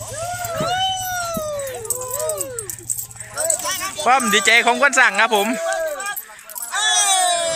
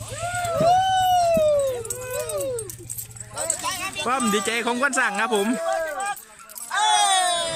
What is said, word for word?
ความดีใจของคนสั่งครับผม